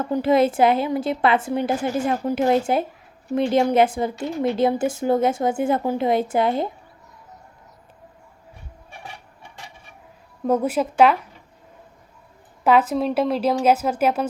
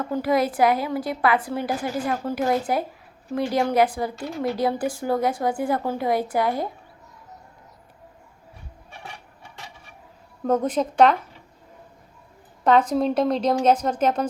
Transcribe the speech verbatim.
झाकून ठेवायचं आहे, म्हणजे पाच मिनटासाठी झाकून ठेवायचं आहे मीडियम गॅसवरती. मीडियम ते स्लो गॅसवरती झाकून ठेवायचं आहे. बघू शकता पाच मिनटं मीडियम गॅसवरती आपण